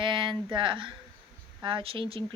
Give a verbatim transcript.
and uh, uh, changing